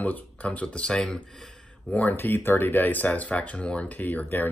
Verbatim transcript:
comes with the same warranty, thirty day satisfaction warranty or guarantee.